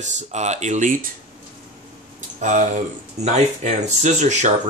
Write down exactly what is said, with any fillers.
This uh, Elite uh, knife and scissor sharpener.